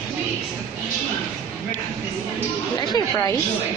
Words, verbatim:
It's actually rice.